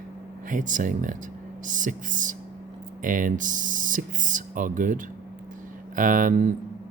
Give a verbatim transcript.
I hate saying that. Sixths. And sixths are good. Um,